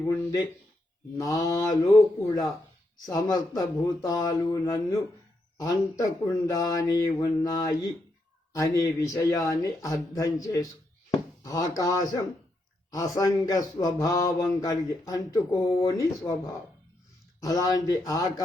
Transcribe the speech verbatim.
ఉండే నాలో కూడా సమర్థభూతాలు నన్ను అంటకుండానే ఉన్నాయి అనే విషయాన్ని అర్థం చేసు. ఆకాశం అసంగ స్వభావం కలిగి అంటుకోని స్వభావం. అలాంటి ఆకాశం